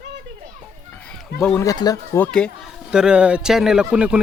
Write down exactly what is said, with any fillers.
बघून घेतलं. ओके, तर चॅनेलला कुणी कुणी